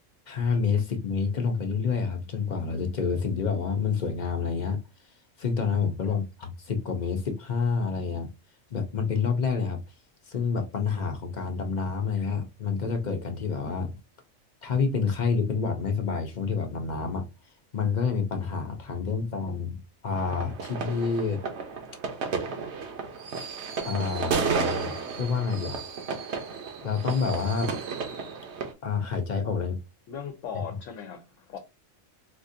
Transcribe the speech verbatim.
ห้าเมตรสิบเมตรก็ลงไปเรื่อยๆอะครับจนกว่าเราจะเจอสิ่งที่แบบว่ามันสวยงามอะไรเงี้ยซึ่งตอนนั้นผมก็ลงสิบกว่าเมตรสิบห้าอะไรเงี้ยแบบมันเป็นรอบแรกเลยครับซึ่งแบบปัญหาของการดำน้ำอะไรเงี้ยมันก็จะเกิดกันที่แบบว่าถ้าพี่เป็นไข้หรือเป็นหวัดไม่สบายช่วงที่แบบดำน้ำอ่ะมันก็จะมีปัญหาทางเรื่องการอ่าที่พี่อ่าเรียกว่าไงอ่ะเราต้องแบบว่าอ่าหายใจออกเลย เรื่องปอดใช่ไหมครับปอด